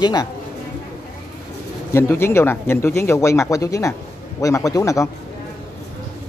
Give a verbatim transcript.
Chiến nè. Nhìn chú Chiến vô nè, nhìn chú Chiến vô, quay mặt qua chú Chiến nè. Quay mặt qua chú nè con.